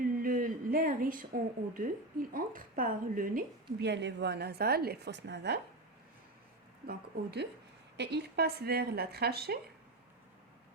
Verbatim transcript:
L'air riche en O deux, il entre par le nez, bien les voies nasales, les fosses nasales, donc O deux, et il passe vers la trachée,